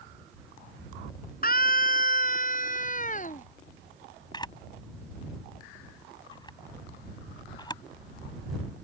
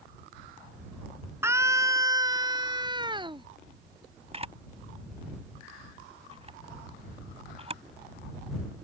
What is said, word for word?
(no speech)